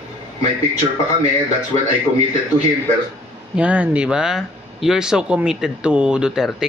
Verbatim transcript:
May picture pa kami. That's when I committed to him. Pero yan, di ba? You're so committed to Duterte